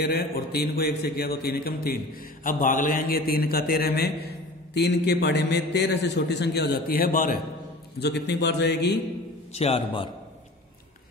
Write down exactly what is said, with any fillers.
तेरह और तीन को एक से किया तो तीन एकम तीन। अब भाग लगाएंगे तीन का तेरह में, तीन के पाड़े में तेरह से छोटी संख्या हो जाती है बारह, जो कितनी बार जाएगी, चार बार।